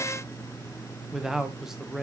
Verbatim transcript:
Without was the red.